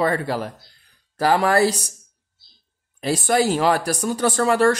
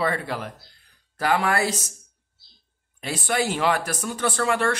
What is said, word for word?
galera. Tá, mas... É isso aí, ó. Testando o transformador